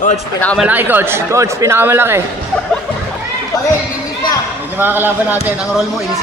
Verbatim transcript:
Coach, pinakamalaki coach. Coach, pinakamalaki. Okay, limit na. Medyo mga kalaban natin, ang role mo,